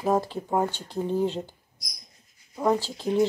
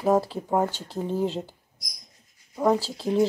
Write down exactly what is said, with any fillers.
пятки, пальчики лижет. Пальчики лижет.